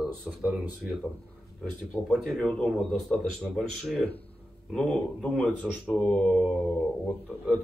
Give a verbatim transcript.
со вторым светом. То есть теплопотери у дома достаточно большие. Но думается, что вот это